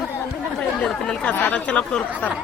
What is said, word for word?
పిల్లలకి అసారా చాలా కోరుకుతారు.